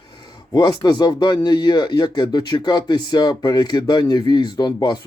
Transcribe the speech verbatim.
Власне, завдання є яке? Дочекатися перекидання військ з Донбасу.